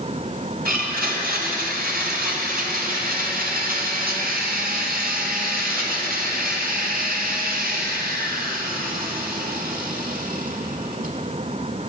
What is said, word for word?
(no speech)